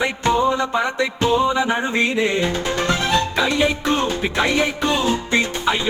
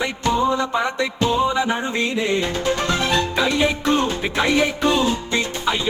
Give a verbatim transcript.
போல பழத்தை போல நழுவினே கையை கூப்பி கையை கூப்பி ஐயோ